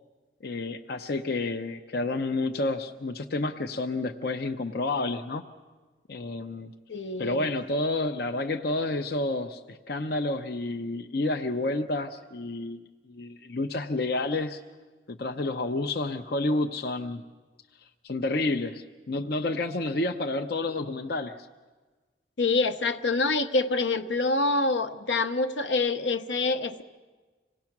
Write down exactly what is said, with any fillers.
eh, hace que, que haya muchos, muchos temas que son después incomprobables, ¿no? Eh, pero Sí, bueno, todo, la verdad que todos esos escándalos y idas y vueltas y, y luchas legales detrás de los abusos en Hollywood son, son terribles. No, no te alcanzan los días para ver todos los documentales. sí, exacto, ¿no? Y que, por ejemplo, da mucho el, ese,